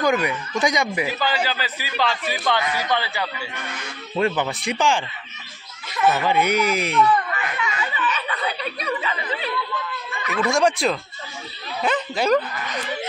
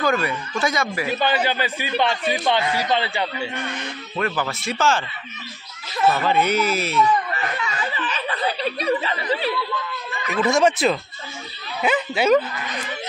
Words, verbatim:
করবে কোথায় যাবে? স্লিপারে যাবে, স্লিপার স্লিপার স্লিপারে যাবে। ওরে বাবা স্লিপার, বাবা রে, এ উঠাতে পারছো? হ্যাঁ যাইব।